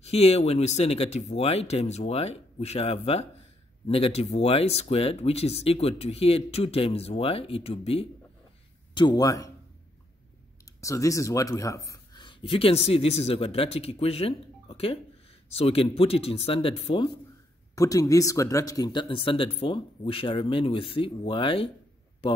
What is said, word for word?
Here, when we say negative y times y, we shall have uh, negative y squared, which is equal to here two times y, it will be two y. So this is what we have. If you can see, this is a quadratic equation, okay? So we can put it in standard form. Putting this quadratic in standard form, we shall remain with the y